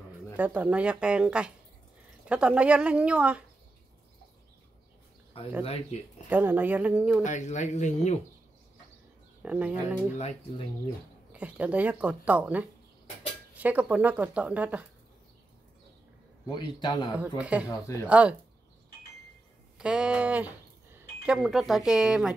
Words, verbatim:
cho tao nó ra kèn cây cho tao nó ra lên nhua I like it cho nó nó ra lên nhua I like lên nhua cho nó ra lên nhua like lên nhua cho tao ra cột tổ này sẽ có bốn nó cột tổ đó rồi mỗi ít ta là tuột thì họ sẽ ừ ok chắc một chút tới chơi mà